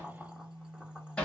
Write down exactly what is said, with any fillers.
(no speech)